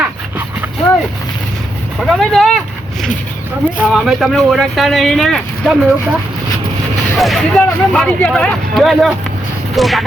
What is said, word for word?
તમે તો અમે તમને ઓળખતા નહીં ને તમે એવું મારી ગયા